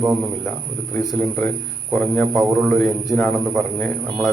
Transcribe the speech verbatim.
ഒന്നുമില്ല. ഒരു three cylinder കുറഞ്ഞ പവറുള്ള ഒരു എഞ്ചിനാണെന്ന് പറഞ്ഞ് നമ്മളെ